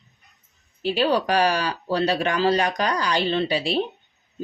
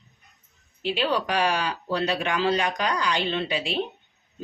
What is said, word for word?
ఇది ఒక వంద గ్రాముల దాకా ఆయిల్ ఉంటుంది.